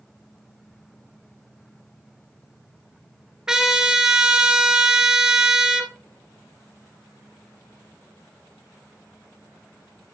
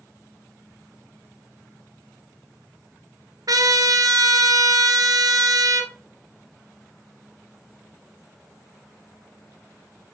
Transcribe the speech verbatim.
(no speech)